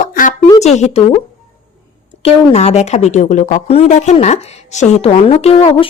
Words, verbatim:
আপনি যেহেতু কেউ না দেখা ভিডিওগুলো কখনোই দেখেন না, সেহেতু অন্য কেউ অবশ্য